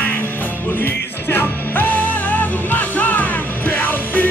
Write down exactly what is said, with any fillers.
Well, he's down.